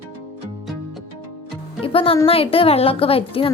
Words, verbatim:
ഇപ്പോൾ നന്നായിട്ട് വെള്ളമൊക്കെ വറ്റി